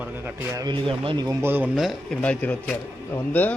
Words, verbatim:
பாருங்கள் கட்டிய வெள்ளிக்கிழமை இன்றைக்கி ஒம்பது ஒன்று ரெண்டாயிரத்தி இருபத்தி ஆறு வந்து